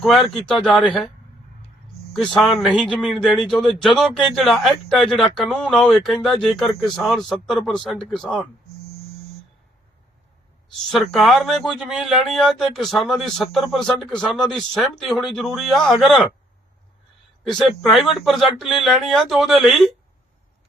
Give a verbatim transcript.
Square ਕੀਤਾ ਜਾ ਰਿਹਾ ਹੈ। किसान नहीं जमीन देनी चाहते, जदों कि जिहड़ा एक्ट है, जिहड़ा कानून आ, कहंदा जेकर किसान सत्तर परसेंट किसान सरकार ने कोई जमीन लैनी है तो किसानों की सत्तर परसेंट किसानों की सहमति होनी जरूरी है। अगर किसी प्राइवेट प्रोजेक्ट लिए लैनी है तो उहदे लई